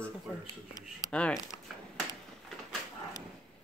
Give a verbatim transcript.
All right.